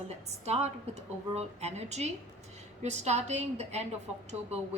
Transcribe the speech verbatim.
Let's start with the overall energy. You're starting the end of October with